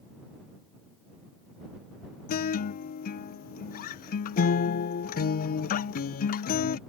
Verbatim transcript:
(no speech)